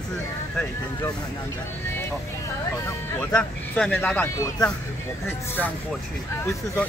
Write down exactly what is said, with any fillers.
是可以研究看看看。哦，好像我这样虽然没拉到，我这样我可以这样过去，不是说